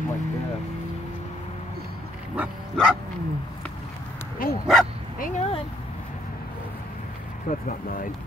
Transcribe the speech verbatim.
my God. Hey, hang on. That's about nine.